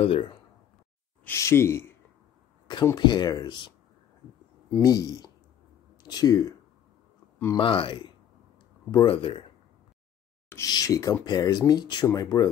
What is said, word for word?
Other. She compares me to my brother. She compares me to my brother.